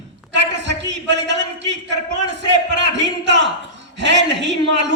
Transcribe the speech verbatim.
Cut सकी बलिदान की कृपाण से पराधीनता है नहीं मालूम।